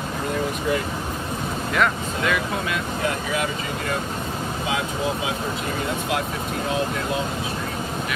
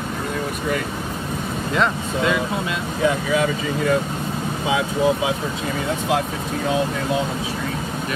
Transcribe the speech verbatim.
Everything looks great. Yeah, so, very cool, man. Yeah, you're averaging, you know, five twelve, five thirteen. I mean, that's five fifteen all day long on the street.